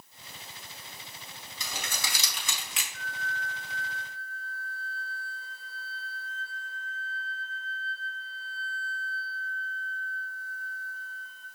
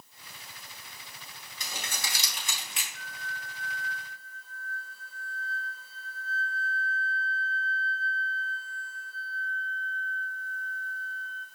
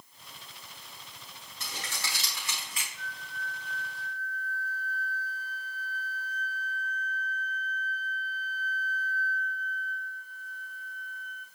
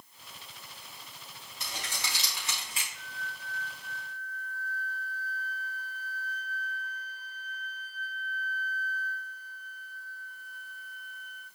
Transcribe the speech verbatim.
(no speech)